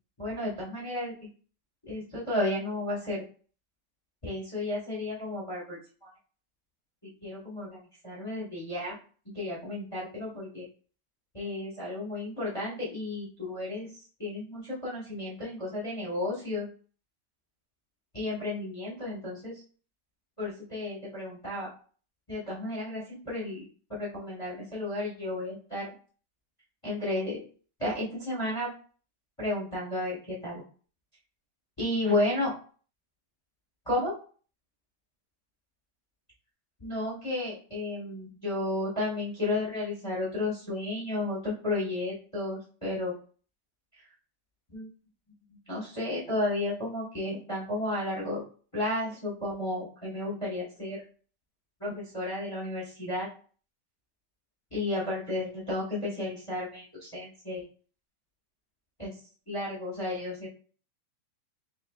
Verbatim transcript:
Bueno, de todas maneras, e- esto todavía no va a ser, eso ya sería como para el próximo año. Y quiero como organizarme desde ya y quería comentártelo porque es algo muy importante y tú eres, tienes muchos conocimientos en cosas de negocios y emprendimientos, entonces por eso te, te preguntaba. De todas maneras, gracias por el, por recomendarme ese lugar. Yo voy a estar entre esta esta semana preguntando a ver qué tal. Y bueno, ¿cómo? No, que em, yo también quiero realizar otros sueños, otros proyectos, pero mm, no sé, todavía como que están como a largo plazo, como a mí me gustaría ser profesora de la universidad y aparte de eso tengo que especializarme en docencia y es largo, o sea, yo siento